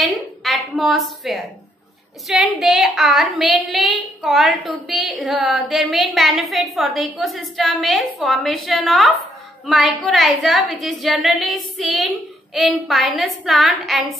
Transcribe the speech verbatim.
in atmosphere. Students, they are mainly called to be, uh, their main benefit for the ecosystem is formation of mycorrhiza, which is generally seen in pinus plant and